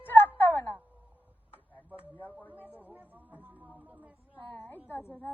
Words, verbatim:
রাখতে হবে না একবার বিয়ার পরে হ্যাঁ এই তো আছে।